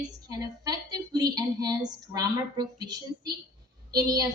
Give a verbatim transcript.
can effectively enhance grammar proficiency in a